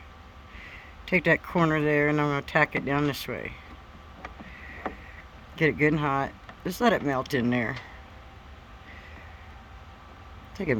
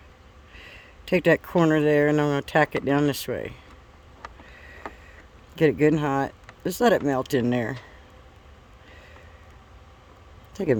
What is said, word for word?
take that corner there, and I'm going to tack it down this way. Get it good and hot. Just let it melt in there. Take a